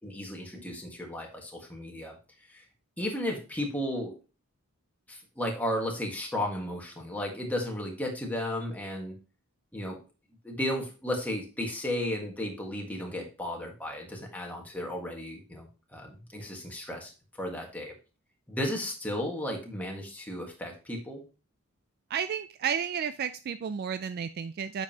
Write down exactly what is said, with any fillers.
and easily introduced into your life, like social media. Even if people like are, let's say, strong emotionally, like it doesn't really get to them, and you know, they don't, let's say they say and they believe they don't get bothered by it. It doesn't add on to their already, you know, uh, existing stress for that day. Does it still like manage to affect people? I think I think it affects people more than they think it does.